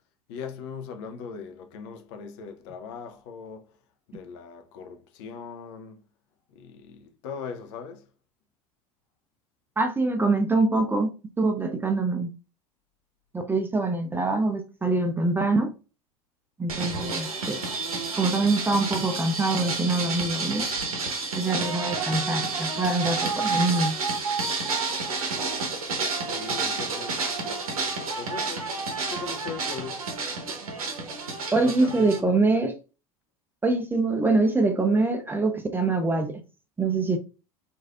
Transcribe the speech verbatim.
Y ya estuvimos hablando de lo que nos parece del trabajo, de la corrupción y todo eso, ¿sabes? Ah, sí, me comentó un poco, estuvo platicándome lo que hizo en el trabajo, ves que salieron temprano, entonces, este, como también estaba un poco cansado de que no había dormido bien, pues ya logró descansar, se fue a un rato con el niño. Y entonces, ¿qué comiste hoy? Hoy hice de comer, hoy hicimos, bueno, hice de comer algo que se llama guayas. No sé si